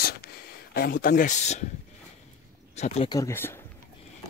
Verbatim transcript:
Ayam hutan guys. Satu ekor guys.